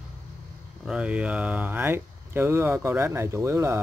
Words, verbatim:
Rồi uh, ấy chứ con rết này chủ yếu là